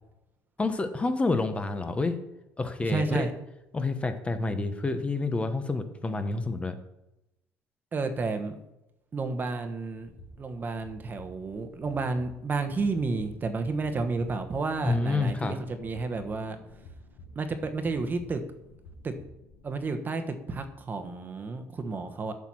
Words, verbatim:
ห้องสห้องสมุดโรงพยาบาลเหรอเอ้ยโอเคใช่ใช่เอ้ยโอเคแปลกแปลกใหม่ดีคือพี่ไม่รู้ว่าห้องสมุดโรงพยาบาลมีห้องสมุดด้วยเออแต่โรงพยาบาลโรงพยาบาลแถวโรงพยาบาลบางที่มีแต่บางที่ไม่แน่ใจว่ามีหรือเปล่าเพราะว่าอืหมลายๆครับที่มันจะมีให้แบบว่ามันจะเป็นมันจะอยู่ที่ตึกตึกเออมันจะอยู่ใต้ตึกพักของคุณหมอเขาอะ